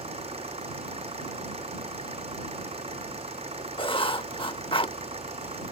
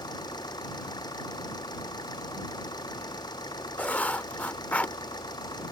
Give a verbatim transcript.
(no speech)